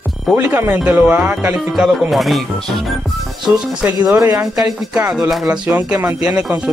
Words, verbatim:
públicamente lo ha calificado como amigos. Sus seguidores han calificado la relación que mantiene con su